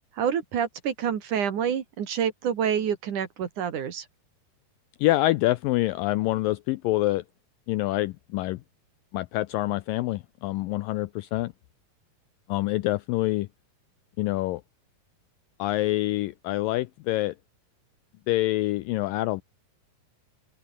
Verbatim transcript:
How do pets become family and shape the way you connect with others? Yeah, I definitely I'm one of those people that, you know, I my my pets are my family, um, one hundred percent. Um, it definitely, you know, I I like that they, you know, add a